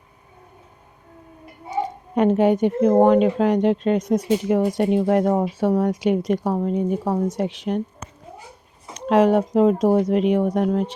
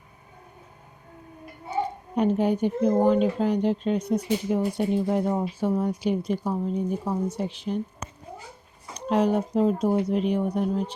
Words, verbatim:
And guys, if you want different other Christmas videos and you guys also must leave the comment in the comment section. I will upload those videos on my channel.